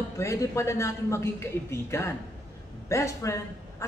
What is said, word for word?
Pwede pala natin maging kaibigan, best friend,